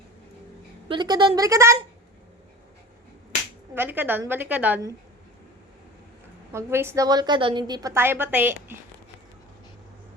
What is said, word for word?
Balik ka doon, balik ka doon! Balik ka doon, balik ka doon. Mag-face the wall ka doon, hindi pa tayo bati.